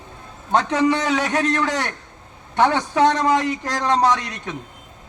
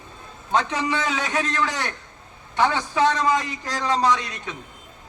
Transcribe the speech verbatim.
മറ്റൊന്ന് ലഹരിയുടെ തലസ്ഥാനമായി കേരളം മാറിയിരിക്കുന്നു.